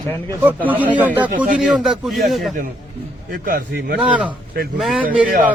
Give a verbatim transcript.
ਕੁਝ ਨਹੀਂ ਹੁੰਦਾ ਕੁਝ ਨਹੀਂ ਹੁੰਦਾ ਕੁਝ ਨਹੀਂ ਹੁੰਦਾ ਇਹ ਘਰ ਸੀ ਮੈਂ ਨਾ ਨਾ ਮੈਂ ਮੇਰੀ